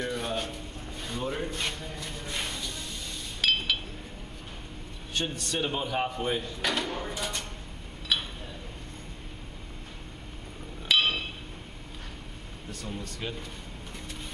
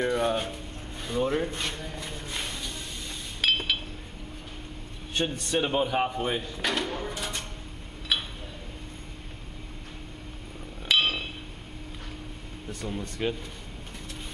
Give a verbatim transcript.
Your uh, rotor should sit about halfway. This one looks good.